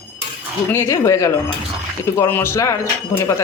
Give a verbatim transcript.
ঘুগনি যে হয়ে গেল আমার। একটু গরম মশলা আর ধনেপাতা